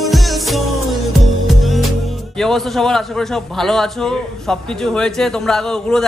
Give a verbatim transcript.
কি অবস্থা সবার, আশা করি সব ভালো আছো। সবকিছু হয়েছে, তোমরা আগে ওগুলো